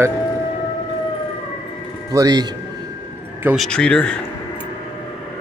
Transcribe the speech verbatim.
Bloody ghost treater.